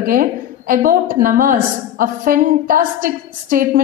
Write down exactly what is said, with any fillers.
Okay, about namaz, a fantastic statement